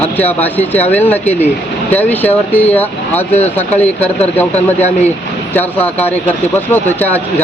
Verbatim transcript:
आमच्या भाषेची अवहेलना केली त्या विषयावरती आज सकाळी खरं तर देवठाणमध्ये आम्ही चार सहा कार्यकर्ते बसलो होतो चहा